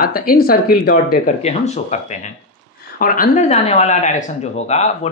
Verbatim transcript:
अतः इन circle dot दे करके हम शो करते हैं। और अंदर जाने वाला डायरेक्शन जो होगा वो